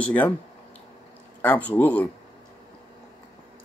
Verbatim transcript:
Again? Absolutely.